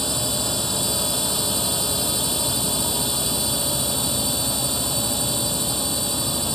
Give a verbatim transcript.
(no speech)